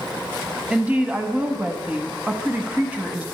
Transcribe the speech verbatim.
Indeed, I will wed thee, a pretty creature is